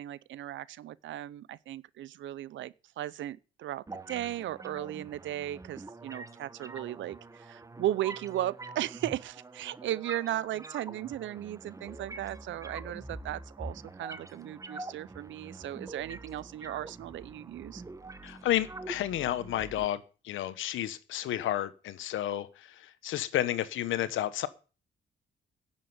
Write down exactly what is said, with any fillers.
like, interaction with them, I think is really, like, pleasant throughout the day or early in the day 'cause, you know, cats are really, like will wake you up if if you're not, like, tending to their needs and things like that, so I noticed that that's also kind of like a mood booster for me, so is there anything else in your arsenal that you use? I mean, hanging out with my dog, you know, she's a sweetheart, and so, so spending a few minutes outside